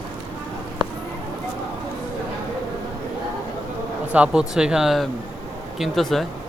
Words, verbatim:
up হচ্ছে এখানে কিনতেছে